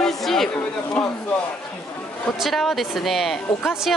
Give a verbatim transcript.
美味しい。こちらはですね、お菓子屋